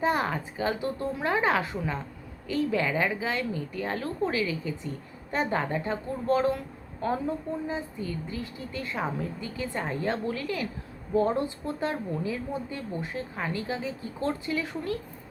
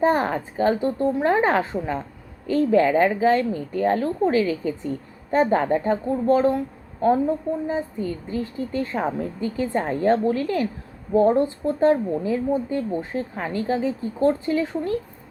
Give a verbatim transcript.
তা আজকাল তো তোমরা আর আসো না। এই বেড়ার গায়ে মেটে আলু করে রেখেছি, তা দাদা ঠাকুর বরং। অন্নপূর্ণা স্থির দৃষ্টিতে স্বামীর দিকে চাইয়া বলিলেন, বরজপোতার বনের মধ্যে বসে খানিক আগে কি করছিলে শুনি?